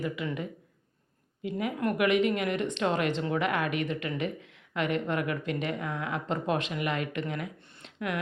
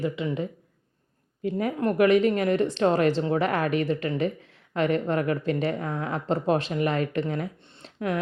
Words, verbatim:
ചെയ്തിട്ടുണ്ട്. പിന്നെ മുകളിൽ ഇങ്ങനെ ഒരു സ്റ്റോറേജും കൂടെ ആഡ് ചെയ്തിട്ടുണ്ട്. ഒരു വിറകടുപ്പിൻ്റെ അപ്പർ പോർഷനിലായിട്ട് ഇങ്ങനെ